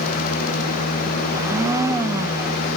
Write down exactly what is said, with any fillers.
(no speech)